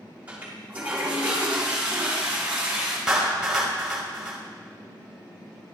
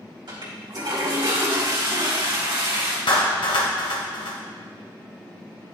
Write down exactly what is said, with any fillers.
(no speech)